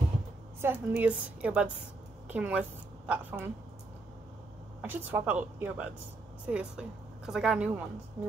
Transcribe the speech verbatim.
So, and these earbuds came with that phone. I should swap out earbuds, seriously, because I got new ones. New